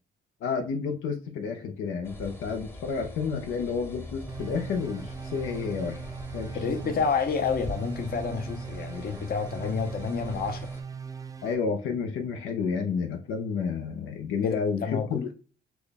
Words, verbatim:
اه دي بلوت تويست في الاخر كده، يعني انت انت قاعد بتتفرج على الفيلم هتلاقي اللي هو بلوت تويست في الاخر والشخصيه هي هي واحد. فاهم الريت الشيء؟ بتاعه عالي قوي، انا ممكن فعلا اشوفه، يعني الريت بتاعه تمانية و8 من عشرة. ايوه هو فيلم فيلم حلو يعني، من الافلام آه، ايه جميله ده، قوي. ده في كل موجود؟